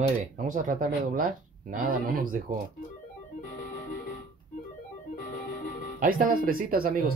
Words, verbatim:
nueve. Vamos a tratar de doblar. Nada, no nos dejó. Ahí están las fresitas, amigos.